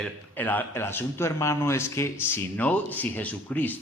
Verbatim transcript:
El, el, el asunto, hermano, es que si no, si Jesucristo